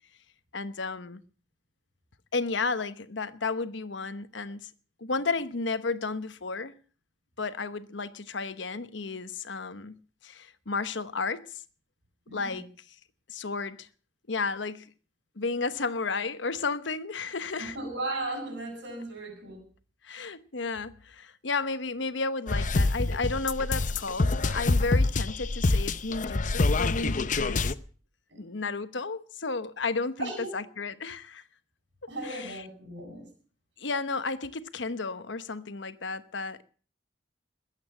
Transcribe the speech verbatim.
And um and yeah, like that that would be one. And one that I've never done before but I would like to try again is um martial arts, like sword, yeah, like being a samurai or something. Wow, that sounds very cool. Yeah, yeah, maybe maybe I would like that. I, I don't know what that's called. I'm very tempted to say it's So a ninjutsu, lot but of people ninjutsu is judge. Naruto, so I don't think that's accurate. I don't know, to be honest. Yeah, no, I think it's kendo or something like that. That